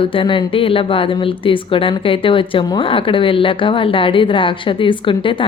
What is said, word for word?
అవుతానంటే ఇలా బాదం మిల్క్ తీసుకోవడానికి అయితే వచ్చాము. అక్కడ వెళ్ళాక వాళ్ళ డాడీ ద్రాక్ష తీసుకుంటే